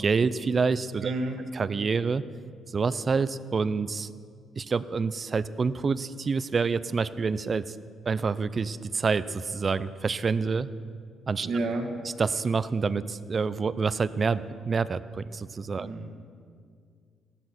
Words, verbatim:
Geld vielleicht oder halt Mhm. Karriere, so was halt. Und ich glaube und halt Unpositives wäre jetzt zum Beispiel, wenn ich halt einfach wirklich die Zeit sozusagen verschwende, anstatt Ja. wirklich das zu machen, damit äh, wo was halt mehr Mehrwert bringt sozusagen. Mhm.